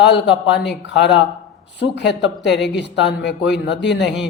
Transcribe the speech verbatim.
साल का पानी खारा, सूखे तपते रेगिस्तान में कोई नदी नहीं,